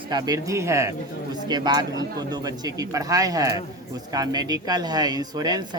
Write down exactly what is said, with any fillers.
उसका वृद्धि है, उसके बाद उनको दो बच्चे की पढ़ाई है, उसका मेडिकल है, इंश्योरेंस